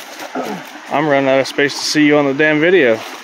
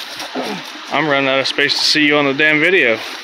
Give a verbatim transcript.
I'm running out of space to see you on the damn video.